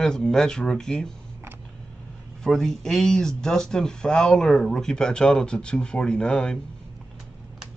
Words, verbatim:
Mets rookie. For the A's, Dustin Fowler, rookie patch auto to two forty-nine.